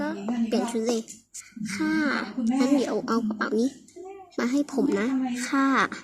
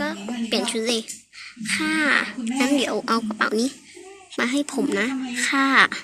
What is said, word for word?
ก็เปลี่ยนชุดเลยค่ะงั้นเดี๋ยวเอากระเป๋านี้มาให้ผมนะค่ะ